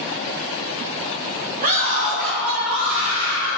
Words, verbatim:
(no speech)